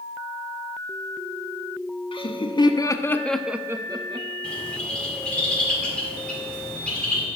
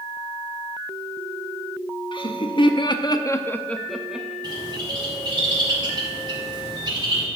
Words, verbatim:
(no speech)